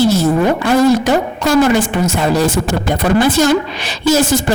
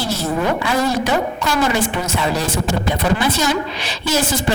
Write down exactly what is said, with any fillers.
individuo adulto como responsable de su propia formación y de sus